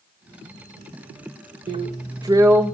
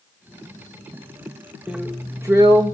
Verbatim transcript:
You drill